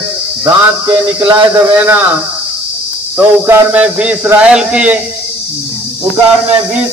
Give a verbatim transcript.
दांत के निकलाए दबेना तो उकार में बीस रायल की, उकार में बीस